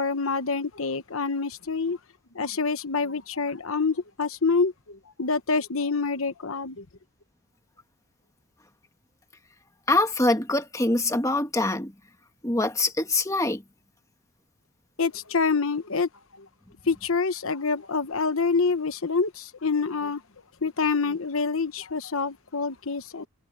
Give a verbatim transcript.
more modern take on mystery, a series by Richard Osman, The Thursday Murder Club. I've heard good things about that. What's it like? It's charming. It features a group of elderly residents in a retirement village who solve cold cases.